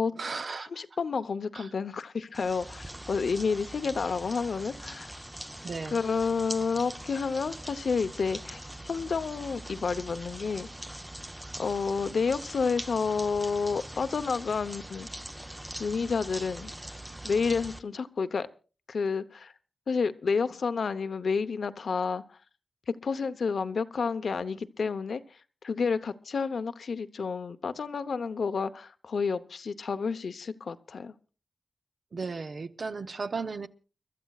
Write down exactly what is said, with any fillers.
어 삼십 번만 검색하면 되는 거니까요. 어 이메일이 세 개다라고 하면은. 네. 그렇게 하면 사실 이제 함정이 말이 맞는 게 어 내역서에서 빠져나간 용의자들은 메일에서 좀 찾고 그러니까 그 사실 내역서나 아니면 메일이나 다 백 퍼센트 완벽한 게 아니기 때문에 두 개를 같이 하면 확실히 좀 빠져나가는 거가 거의 없이 잡을 수 있을 것 같아요. 네. 일단은 잡아내는